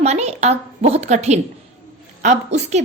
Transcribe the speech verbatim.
माने बहुत कठिन। अब उसके